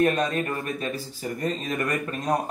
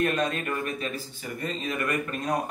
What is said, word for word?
L R A divided by thirty-six இருக்கு. இத divide பண்ணீங்கன்னா